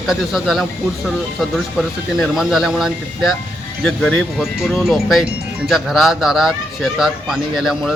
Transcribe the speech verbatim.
एका दिवसात झाल्या पूर सदृश परिस्थिती निर्माण झाल्यामुळे आणि तिथल्या जे गरीब होतकरू लोक आहेत त्यांच्या घरात दारात शेतात पाणी गेल्यामुळे